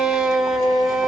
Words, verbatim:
(no speech)